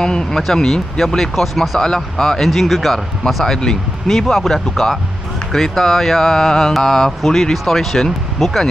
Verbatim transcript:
macam ni dia boleh cause masalah uh, enjin gegar masa idling. Ni pun aku dah tukar kereta yang uh, fully restoration, bukannya